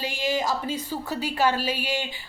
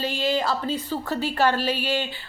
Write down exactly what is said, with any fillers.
ਲਈਏ, ਆਪਣੀ ਸੁੱਖ ਦੀ ਕਰ ਲਈਏ,